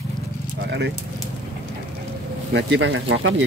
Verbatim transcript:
Rồi ăn đi. Nè chim ăn nè, ngọt lắm gì.